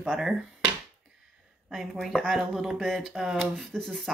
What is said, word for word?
butter. I'm going to add a little bit of, this is